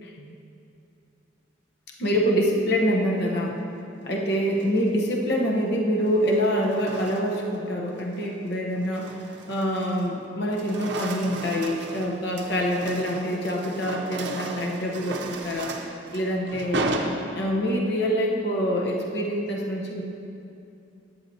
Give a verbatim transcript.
మీరిప్పుడు డిసిప్లిన్ అన్నారు కదా! అయితే మీ డిసిప్లిన్ అనేది మీరు ఎలా అలవ అలవరుచుకుంటారు? అంటే ఇప్పుడేదన్నా ఆహ్, మనకెన్నో పనులుంటాయి. ఒక క్యాలెండర్ లాంటి జాబితా ఏదన్నా టైమ్ టేబుల్ పెట్టుకుంటారా? లేదంటే ఆహ్, మీ రియల్ లైఫ్ ఎక్స్‌పీరియన్సెస్ నుంచి